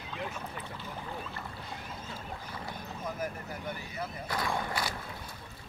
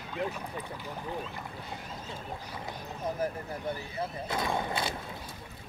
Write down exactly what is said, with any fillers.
The ocean takes up one wall. On that, that bloody upper.